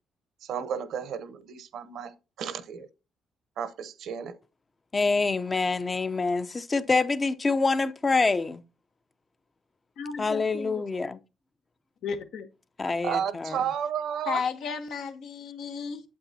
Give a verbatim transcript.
So I'm going to go ahead and release my mic here. Prophetess Janet. Amen. Amen. Sister Debbie, did you want to pray? Hallelujah. Hi, Tara. Hi, Grandma V.